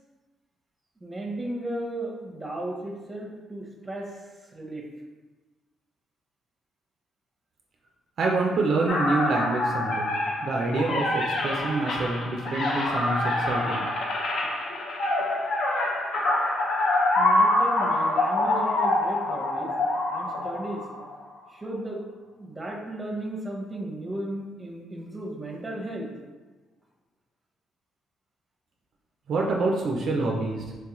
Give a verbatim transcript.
Netting uh, dows itself to stress relief. I want to learn a new language someday. The idea of expressing myself differently sounds exciting. Nighting my language are a great hobbies and studies show the, that learning something new im- im- improves mental health. What about social hobbies?